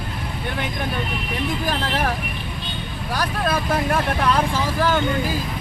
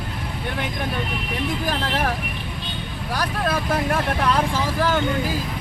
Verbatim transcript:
నిర్వహించడం జరుగుతుంది. ఎందుకు అనగా రాష్ట్ర వ్యాప్తంగా గత ఆరు సంవత్సరాల నుండి